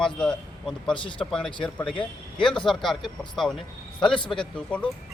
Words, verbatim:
ಸಮಾಜದ ಒಂದು ಪರಿಶಿಷ್ಟ ಪಂಗಡಕ್ಕೆ ಸೇರ್ಪಡೆಗೆ ಕೇಂದ್ರ ಸರ್ಕಾರಕ್ಕೆ ಪ್ರಸ್ತಾವನೆ ಸಲ್ಲಿಸಬೇಕಂತ ತಿಳ್ಕೊಂಡು